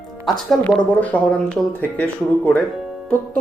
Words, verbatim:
আজকাল বড় বড় শহরাঞ্চল থেকে শুরু করে প্রত্যন্ত